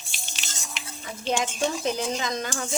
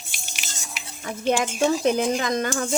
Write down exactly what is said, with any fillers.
আজকে একদম প্লেন রান্না হবে।